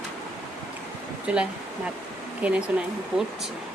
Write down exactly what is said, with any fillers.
চুলায় ভাত খেয়ে শোনায় পড়ছি।